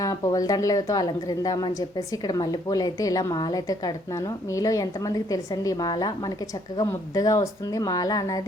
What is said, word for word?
పువ్వుల దండలతో అలంకరిందామని చెప్పేసి ఇక్కడ మల్లెపూలు అయితే ఇలా మాల అయితే కడుతున్నాను. మీలో ఎంతమందికి తెలుసండి ఈ మాల? మనకి చక్కగా ముద్దగా వస్తుంది మాల అనేది.